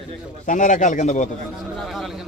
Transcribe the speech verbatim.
సన్న రకాల కింద పోతుంది.